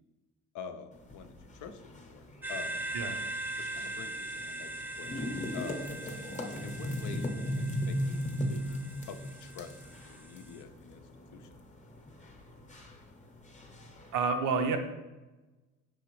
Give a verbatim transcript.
uh, one that you trusted more. Uh, Yeah. which kind of brings me to my next question. Uh, in what ways can making lose public trust in media and institutions? Uh, well, yeah.